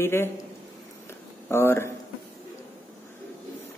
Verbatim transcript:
और